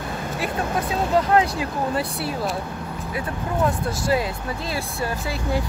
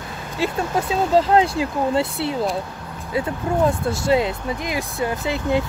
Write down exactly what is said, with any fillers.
Их там по всему багажнику уносило. Это просто жесть. Надеюсь, вся их